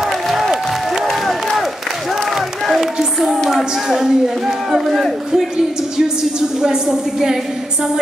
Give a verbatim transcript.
Thank you so much, Ronnie. I want to quickly introduce you to the rest of the gang. Some